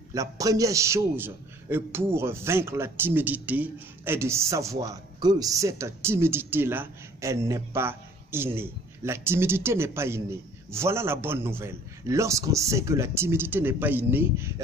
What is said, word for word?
La première chose pour vaincre la timidité est de savoir que cette timidité-là, elle n'est pas innée. La timidité n'est pas innée. Voilà la bonne nouvelle. Lorsqu'on sait que la timidité n'est pas innée,